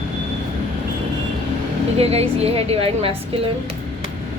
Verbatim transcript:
ठीक है गाइस, ये है डिवाइन मैस्कुलिन।